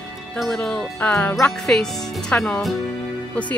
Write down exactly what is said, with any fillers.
the little uh, rock face tunnel. We'll see